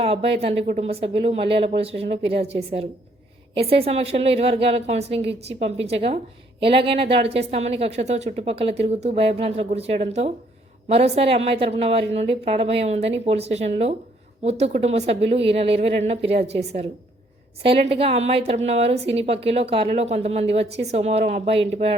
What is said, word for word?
అబ్బాయి తండ్రి కుటుంబ సభ్యులు మల్యాల పోలీస్ స్టేషన్లో ఫిర్యాదు చేశారు. ఎస్ఐ సమక్షంలో ఇరు వర్గాల కౌన్సిలింగ్ ఇచ్చి పంపించగా ఎలాగైనా దాడి చేస్తామని కక్షతో చుట్టుపక్కల తిరుగుతూ భయభ్రాంతులకు గురి చేయడంతో మరోసారి అమ్మాయి తరపున వారి నుండి ప్రాణభయం ఉందని పోలీస్ స్టేషన్లో ముత్తు కుటుంబ సభ్యులు ఈ నెల ఇరవై రెండున ఫిర్యాదు చేశారు. సైలెంట్గా అమ్మాయి తరపున వారు సినీ పక్కీలో కార్లలో కొంతమంది వచ్చి సోమవారం అబ్బాయి ఇంటిపై